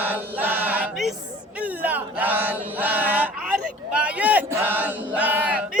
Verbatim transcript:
আল্লাহ বিসমিল্লাহ আল্লাহ আরেক পায়ে আল্লাহ